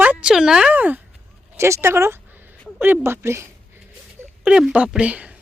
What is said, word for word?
পাচ্ছ না, চেষ্টা করো। ওরে বাপরে, ওরে বাপরে।